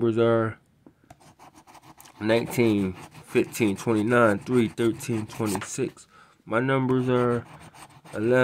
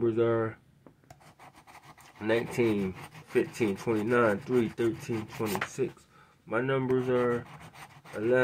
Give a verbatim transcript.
Numbers are nineteen, fifteen, twenty-nine, three, thirteen, twenty-six. My numbers are eleven.